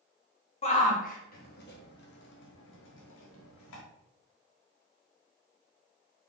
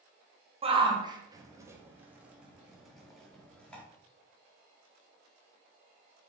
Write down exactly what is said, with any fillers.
Fuck!